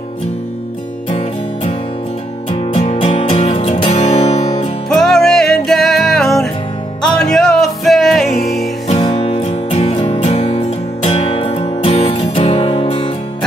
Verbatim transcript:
Pouring down on your face